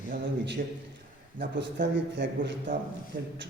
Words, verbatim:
Mianowicie na podstawie tego, że ta, ten